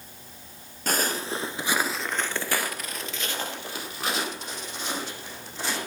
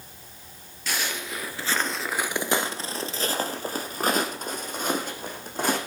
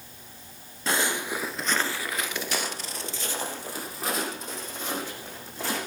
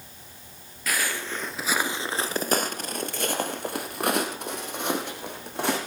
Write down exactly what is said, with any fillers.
(no speech)